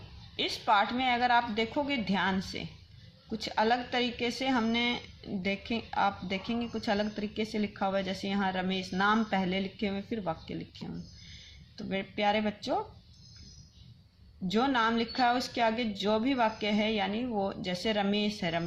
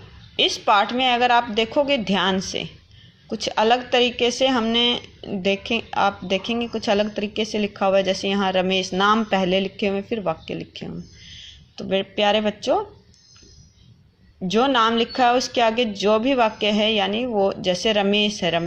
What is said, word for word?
इस पार्ट में अगर आप देखोगे ध्यान से, कुछ अलग तरीके से हमने देखें, आप देखेंगे कुछ अलग तरीके से लिखा हुआ है। जैसे यहाँ रमेश नाम पहले लिखे हुए फिर वाक्य लिखे हुए। तो मेरे प्यारे बच्चों, जो नाम लिखा है उसके आगे जो भी वाक्य है, यानी वो जैसे रमेश है,